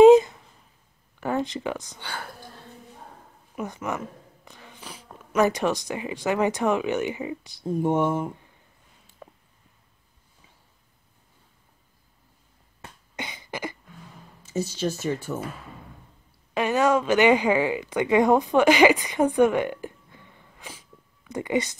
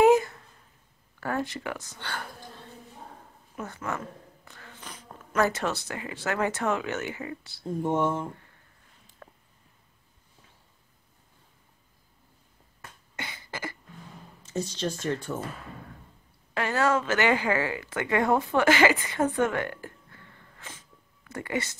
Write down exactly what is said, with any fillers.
And she goes, with Mom. My toe still hurts. Like, my toe really hurts. Well. It's just your toe. I know, but it hurts. Like, my whole foot hurts because of it. Like, I still